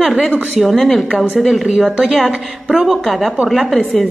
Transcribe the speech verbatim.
Una reducción en el cauce del río Atoyac provocada por la presencia